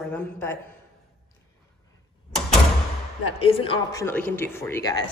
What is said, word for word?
for them, but that is an option that we can do for you guys.